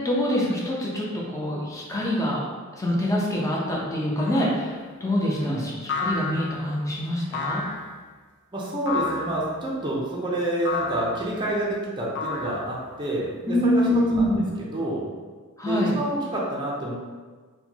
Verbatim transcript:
どうですか、一つちょっとこう光が、その手助けがあったっていうかね、どうでした？し光が見えた感じしました？ま、そうですね、まあ、ちょっとそこでなんか切り替えができたっていうのがあって、うーで、それが一つなんですん。けど、で、はい。一番大きかったなってお